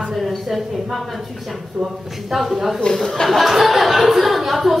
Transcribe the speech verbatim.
的人生可以慢慢去想说，你到底要做什么？真的不知道你要做什么。